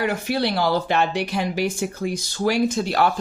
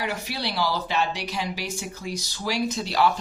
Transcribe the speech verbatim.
of feeling all of that, they can basically swing to the opposite